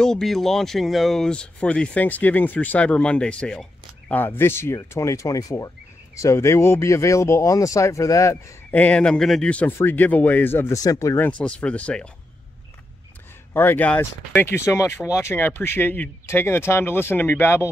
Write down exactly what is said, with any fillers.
We'll be launching those for the Thanksgiving through Cyber Monday sale uh, this year, twenty twenty-four. So they will be available on the site for that. And I'm going to do some free giveaways of the Simply Rinseless for the sale. All right, guys, thank you so much for watching. I appreciate you taking the time to listen to me babble.